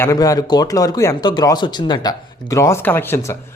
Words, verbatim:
ఎనభై ఆరు కోట్ల వరకు ఎంతో గ్రాస్ వచ్చిందంట, గ్రాస్ కలెక్షన్స్.